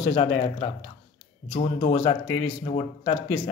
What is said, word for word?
से ज़्यादा एयरक्राफ्ट था। जून दो हज़ार तेईस में वो टर्किश